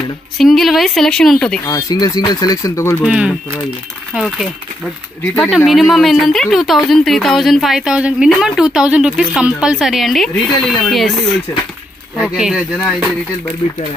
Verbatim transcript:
madam single wise selection ಉಂಟದಿ ಆ single single selection ತಗೊಳ್ಳಬಹುದು madam ಪರವಾಗಿಲ್ಲ okay but but minimum ಏನಂದ್ರೆ two thousand three thousand five thousand minimum two thousand rupees compulsory ಅಂడి retail ಇಲ್ಲ madam only wholesale ಯಾಕಂದ್ರೆ ಜನ ಇಲ್ಲಿ retail ಬರ್ಬಿಡ್ತಾರೆ